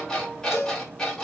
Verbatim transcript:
(no speech)